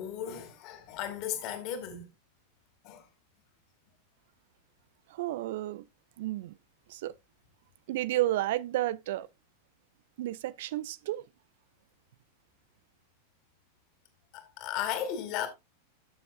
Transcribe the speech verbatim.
more understandable. Oh, mm. So did you like that uh, the sections too? I love